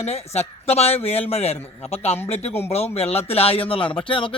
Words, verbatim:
തന്നെ ശക്തമായ വേൽമഴയായിരുന്നു. അപ്പോൾ കംപ്ലീറ്റ് കുമ്പളവും വെള്ളത്തിലായി എന്നുള്ളതാണ്. പക്ഷേ നമുക്ക്